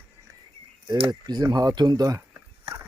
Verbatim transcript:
Evet, bizim hatun da